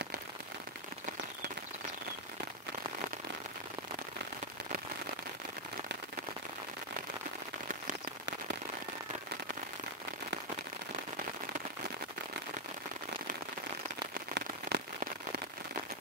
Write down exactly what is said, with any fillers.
(no speech)